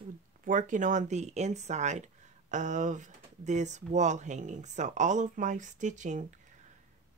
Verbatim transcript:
working on the inside of this wall hanging. So all of my stitching